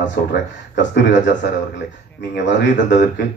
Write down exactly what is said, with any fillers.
நான் சொல்றேன். கஸ்தூரி ராஜா சார் அவர்களே, நீங்க வருகை தந்ததற்கு